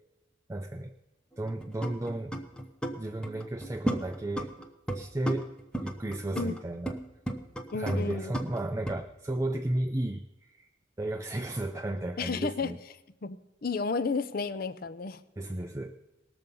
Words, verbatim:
なんですかね、どんどんどん自分の勉強したいことだけしてゆっくり過ごすみたいな感じで、うん、そまあなんか総合的にいい大学生活だったなみたいな感じですね。いい思い出ですね、よねんかんね。ですです。